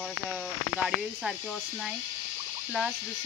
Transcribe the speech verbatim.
गाडी सारकी वचनाय प्लस